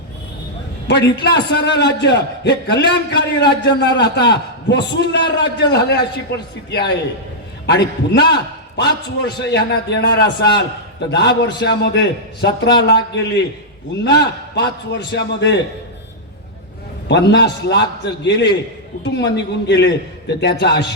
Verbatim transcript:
पण इथलं सारं राज्य हे कल्याणकारी राज्य न राहता वसूलदार राज्य झाले अशी परिस्थिती आहे. आणि पुन्हा पाच वर्ष यांना देणार असाल तर दहा वर्षामध्ये सतरा लाख गेली, पुन्हा पाच वर्षामध्ये पन्नास लाख जर गेले, कुटुंब निघून गेले तर त्याचा